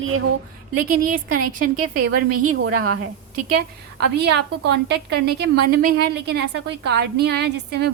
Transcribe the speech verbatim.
लिए हो, लेकिन ये इस कनेक्शन के फेवर में ही हो रहा है, ठीक है। अभी आपको कांटेक्ट करने के मन में है, लेकिन ऐसा कोई कार्ड नहीं आया जिससे मैं